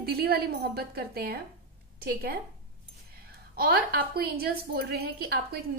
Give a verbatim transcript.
दिली वाली मोहब्बत करते हैं, ठीक है। और आपको एंजल्स बोल रहे हैं कि आपको एक